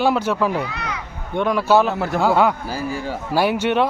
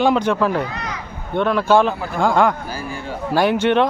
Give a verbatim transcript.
Number చెప్పండి, ఎవరైనా కావాలా? Nine zero